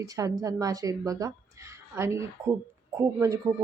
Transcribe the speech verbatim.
छान छान मासे आहेत बघा आणि खूप खूप म्हणजे खूप